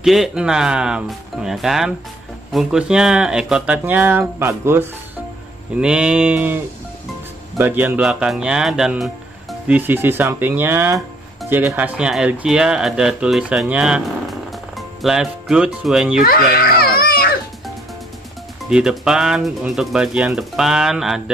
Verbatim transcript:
G enam ya kan. Bungkusnya ekoteknya bagus. Ini bagian belakangnya dan di sisi sampingnya ciri khasnya L G ya, ada tulisannya Life Goods When You Play More. Di depan, untuk bagian depan ada